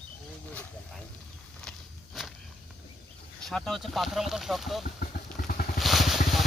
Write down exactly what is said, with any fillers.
সারটা হচ্ছে পাথরের মতো শক্ত।